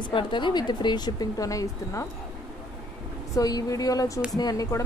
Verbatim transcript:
పడుతుంది with free shipping తోనే ఇస్తున్నాం. సో ఈ వీడియోలో చూసిన అన్ని కూడా